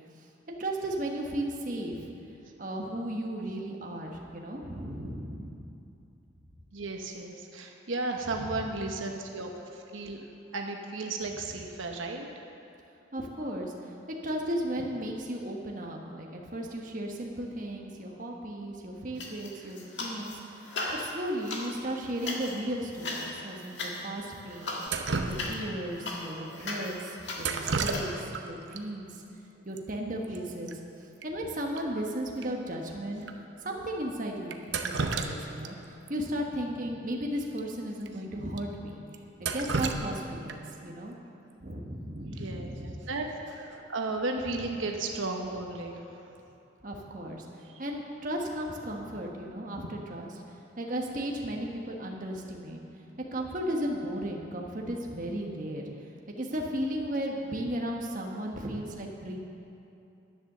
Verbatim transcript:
And trust is when you feel safe, uh, who you really are, you know. Yes, yes. Yeah, someone listens your feel and it feels like safer, right? Of course, like trust is when makes you open up. Like at first you share simple things, your hobbies, your favorites, your routines, but slowly you start sharing the real stories, as in your past pain, your fears, your regrets, your mistakes, your dreams, your tender places. And when someone listens without judgment, something inside you relaxes, you know. You start thinking, maybe this person isn't going to hurt me. Like that's how trust begins, you know. Yes, yes. That's uh, when feeling gets strong only. Of course. And trust comes comfort, you know, after trust. Like a stage many people underestimate. Like comfort isn't boring, comfort is very rare. Like it's the feeling where being around someone feels like breathing.